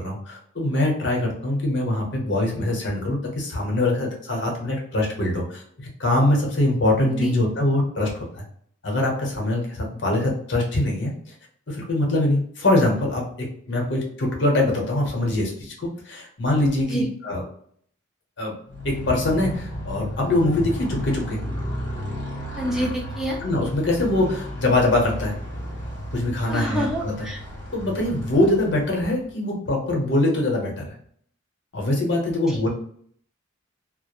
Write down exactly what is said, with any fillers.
रहा हूँ, तो मैं ट्राई करता हूँ कि मैं वहाँ पे वॉइस मैसेज सेंड करूँ ताकि सामने वाले के साथ साथ मेरा एक ट्रस्ट बिल्ड हो। क्योंकि काम में सबसे इम्पोर्टेंट चीज़ जी। जो होता है वो ट्रस्ट होता है। अगर आपके सामने वाले के साथ वाले के साथ ट्रस्ट ही नहीं है, तो फिर कोई मतलब ही नहीं। फॉर एग्ज़ाम्पल आप एक मैं आपको एक चुटकुला टाइप बताता हूँ, आप समझ लीजिए इस चीज़ को। मान लीजिए कि जी। अ अ, एक पर्सन है और आपने वो मूवी देखी है चुपके चुपके? हाँ जी, देखी है। है ना? उसमें कैसे वो जबा-जबा करता है, कुछ भी खाना है, खा जाता है। तो बताइए वो ज़्यादा बेटर है कि वो प्रॉपर बोले तो ज़्यादा बेटर है? ऑब्वियस सी बात है जब वो जी। बोल